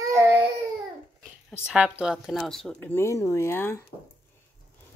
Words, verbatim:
asxaabta waa kana soo dhameynooyaa